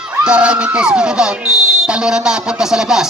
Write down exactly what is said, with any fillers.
Garamites bigidon. Talunan na punta sa labas.